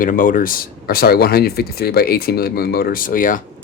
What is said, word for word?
motors, or sorry, one hundred fifty-three by eighteen millimeter motors. So yeah.